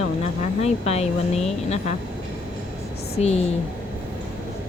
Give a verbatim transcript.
นะคะให้ไปวันนี้นะคะสี่